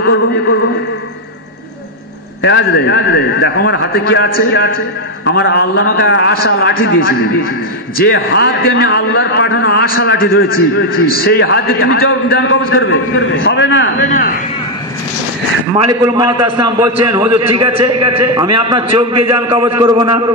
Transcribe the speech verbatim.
দেখো আমার হাতে কি আছে, আমার আল্লাহ আমাকে আশা লাঠি দিয়েছে, যে হাত দিয়ে আমি আল্লাহর পাঠানো আশা লাঠি ধরেছি সেই হাত দিয়ে তুমি জান কবজ করবে, হবে না। মালিকুল মওত আসলাম বলছেন হুজুর ঠিক আছে আমি আপনার চোখ দিয়ে জান কবজ করবো না।